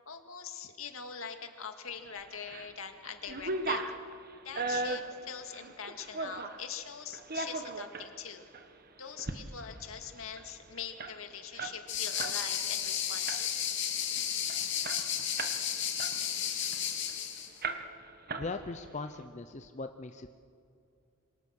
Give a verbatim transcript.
almost, you know, like an offering rather than a directive. Yeah. That Uh, shift feels intentional. It shows she's adopting too. Those mutual adjustments make the relationship feel alive and responsive. That responsiveness is what makes it